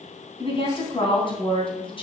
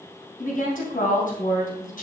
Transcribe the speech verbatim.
He began to crawl toward the